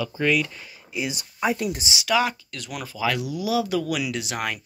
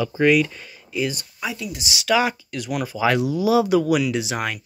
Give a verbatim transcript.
upgrade is I think the stock is wonderful. I love the wooden design.